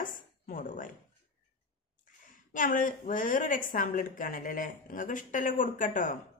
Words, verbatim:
Plus mode Y. ഇനി നമ്മൾ വേറൊരു എക്സാമ്പിൾ എടുക്കുകയാണല്ലോ അല്ലേ. നിങ്ങൾക്ക് ഇഷ്ടമല്ലേ കൊടുക്കട്ടോ.